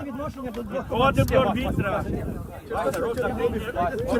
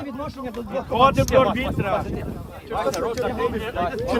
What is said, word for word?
Відношення до двох команд.